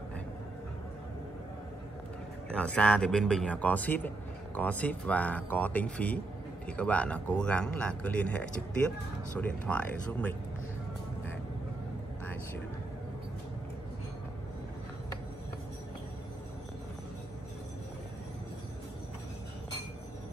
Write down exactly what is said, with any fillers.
Đây. Ở xa thì bên mình là có ship ấy, có ship và có tính phí, thì các bạn là cố gắng là cứ liên hệ trực tiếp số điện thoại giúp mình. Đấy. Ai chuyện.